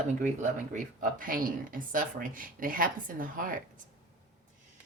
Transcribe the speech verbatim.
love and grief, love and grief, or pain and suffering. And it happens in the heart.